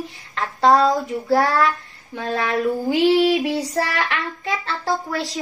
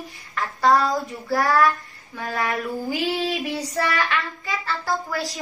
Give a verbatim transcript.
atau juga melalui bisa angket atau kuesioner.